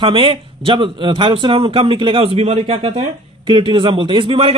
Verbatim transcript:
में जब thyroxine hormone कम निकलेगा उस बीमारी क्या कहते हैं, क्रिएटिनिज्म बोलते हैं। इस बीमारी